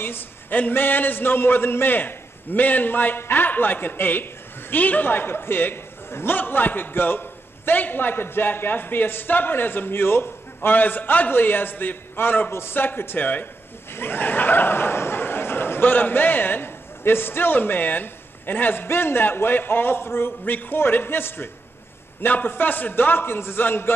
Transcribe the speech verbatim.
and man is no more than man. Man might act like an ape, eat like a pig, look like a goat, think like a jackass, be as stubborn as a mule, or as ugly as the Honorable Secretary. But a man is still a man and has been that way all through recorded history. Now, Professor Dawkins is ungovernable.